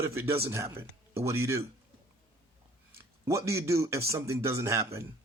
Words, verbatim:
if it doesn't happen? What do you do? What do you do if something doesn't happen?